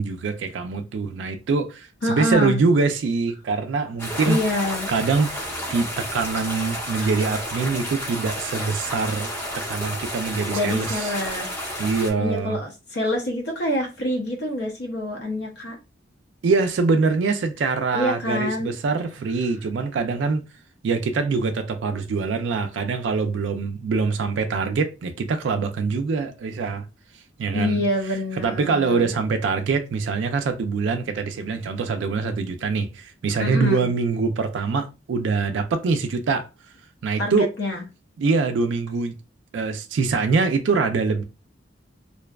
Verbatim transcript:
juga kayak kamu tuh. Nah itu sebenarnya seru Heeh. juga sih, karena mungkin Iya. kadang di tekanan menjadi admin itu tidak sebesar tekanan kita menjadi Dari sales. sales. Iya. Iya kalau sales itu kayak free gitu nggak sih bawaannya Kak? Iya sebenarnya Iya secara garis kan? besar free, cuman kadang kan ya kita juga tetap harus jualan lah. Kadang kalau belum belum sampai target ya kita kelabakan juga, bisa. Ya kan? Iya Tapi kalau udah bener. sampai target, misalnya kan satu bulan kita tadi saya bilang contoh satu bulan satu juta nih. Misalnya dua Mm-mm. minggu pertama udah dapat nih sejuta. Nah itu Targetnya. iya dua minggu eh, sisanya itu rada lebih